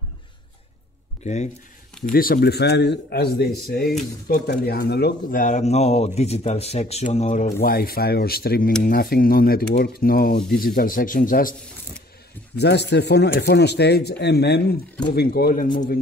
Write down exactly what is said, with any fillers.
Okay, this amplifier, as they say, is totally analog. There are no digital section or Wi-Fi or streaming, nothing, no network, no digital section, just just a phono, a phono stage, M M, moving coil and moving